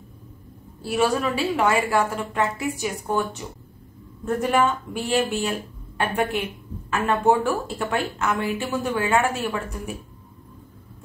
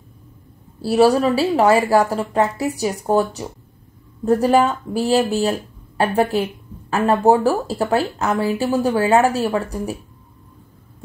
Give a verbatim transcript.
ఈ రోజు నుండి లాయర్గా అతను ప్రాక్టీస్ చేసుకోవచ్చు. మృదుల బిఏ బిఎల్ అడ్వకేట్ అన్న బోర్డు ఇకపై ఆమె ఇంటి ముందు వేలాడదీయబడుతుంది.